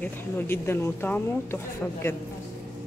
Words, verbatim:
حلوة جدا وطعمه تحفة بجد.